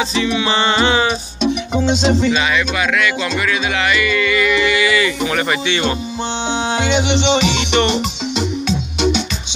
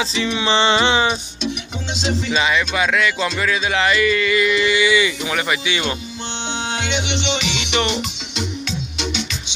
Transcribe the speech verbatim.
Sin más, con ese fin. La jefa Re, Juan Beauty de la I, como el efectivo. Mira esos ojitos.